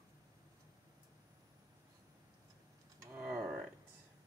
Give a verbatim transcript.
All right.